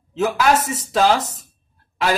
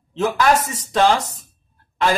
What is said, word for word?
Your assistants are